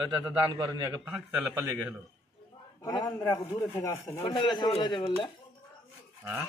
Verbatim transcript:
এটা তো দান করেনি আগে ফাঁক চালে পালিয়ে গেল। দূরে থেকে আসছে না বললে হ্যাঁ